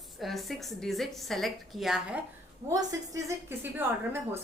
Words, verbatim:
six digit select किया है वो सिक्स डिजिट किसी भी ऑर्डर में हो